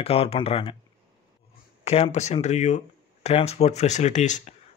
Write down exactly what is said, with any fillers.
Cover பண்ணுறாங்க. Campus interview, transport facilities,